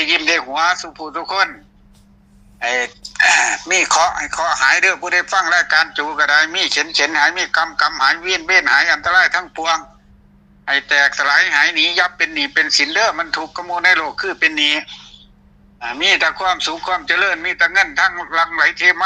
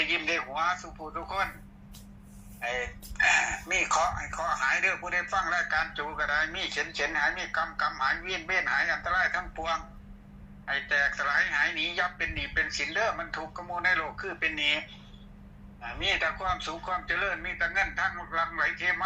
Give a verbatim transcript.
ยิ้มได้หัวสุภูทุกคนไอ้มีเคาะไอ้เคาะหายเด้อผู้ได้ฟังรายการจูก็ได้มีเข็นเข็นหายมีกำกำหายเวียนเวียนหายอันตรายทั้งปวงไอ้แตกสลายหายหนียับเป็นหนีเป็นสินเด้อมันถูกขโมยในโลกคือเป็นหนีมีแต่ความสุขความเจริญมีแต่เงินทั้งหลั่งไหลเทมา